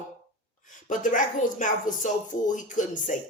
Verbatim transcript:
but the raccoon's mouth was so full he couldn't say